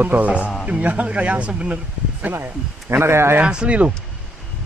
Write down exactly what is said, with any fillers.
Botol. Timnya kayak asem bener. Enak ya? Enak ya ayah? Asli loh.